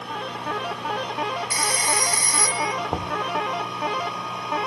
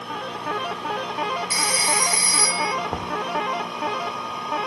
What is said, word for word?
(no speech)